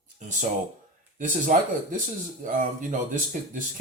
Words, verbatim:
And so this is like a, this is, um, you know, this could, this